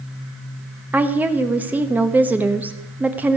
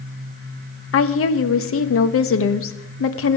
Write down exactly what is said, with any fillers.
I hear you receive no visitors, but can